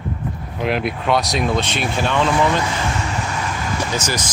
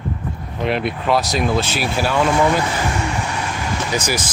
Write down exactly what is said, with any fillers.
We're going to be crossing the Lachine Canal in a moment. This is